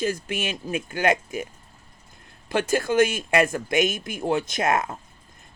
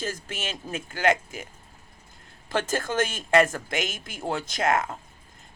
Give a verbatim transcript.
is being neglected, particularly as a baby or a child.